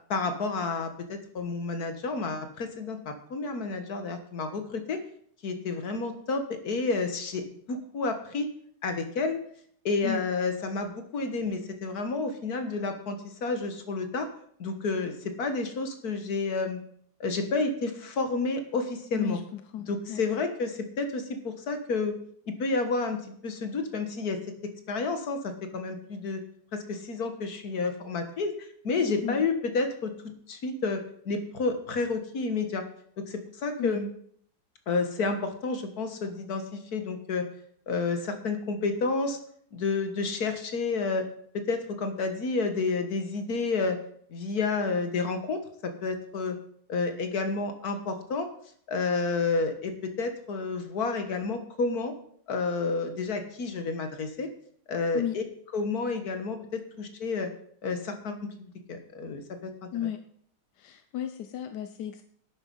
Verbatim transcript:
par rapport à peut-être mon manager, ma précédente, ma première manager d'ailleurs qui m'a recrutée, qui était vraiment top et heu, j'ai beaucoup appris avec elle et Mmh. heu, ça m'a beaucoup aidée. Mais c'était vraiment au final de l'apprentissage sur le tas. Donc heu, c'est pas des choses que j'ai, hem, j'ai pas été formée Oui, je officiellement. comprends. Donc c'est D'accord. vrai que c'est peut-être aussi pour ça qu'il peut y avoir un petit peu ce doute, même s'il y a cette expérience, hein, ça fait quand même plus de presque six ans que je suis, heu, formatrice, mais j'ai pas Mmh. eu peut-être tout de suite, heu, les pre prérequis immédiats. Donc c'est pour ça Oui. que, heu, c'est important, je pense, d'identifier donc heu heu, certaines compétences, de de chercher, heu, peut-être comme tu as dit, heu, des des idées, heu, via, heu, des rencontres. Ça peut être, heu heu, également important, heu et peut-être, heu, voir également comment, heu, déjà à qui je vais m'adresser, heu Oui. et comment également peut-être toucher, heu heu, certains publics, heu, ça peut être intéressant. Ouais. Ouais, c'est ça. Bah, c'est